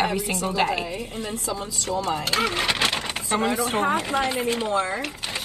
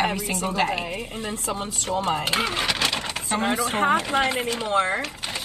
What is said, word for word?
every, every single, single day. day. And then someone stole mine. Someone I don't stole have mine anymore.